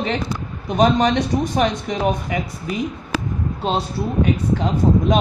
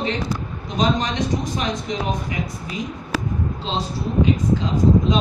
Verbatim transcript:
okay, तो one minus two sine square of x B cos two x का formula